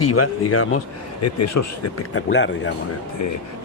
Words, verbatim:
digamos, este, eso es espectacular, digamos. Este,